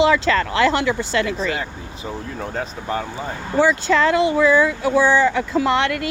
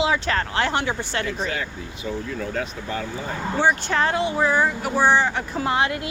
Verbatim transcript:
our chattel. I one hundred percent agree. Exactly. So, you know, that's the bottom line. We're chattel. We're, we're a commodity.